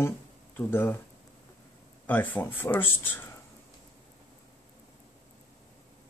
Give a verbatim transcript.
to the iPhone first.